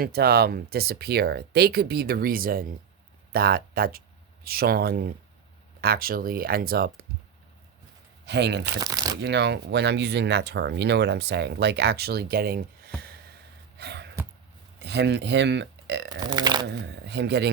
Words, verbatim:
um, disappear. They could be the reason that that Sean actually ends up hanging, you know, when I'm using that term, you know what I'm saying, like actually getting him him uh, him getting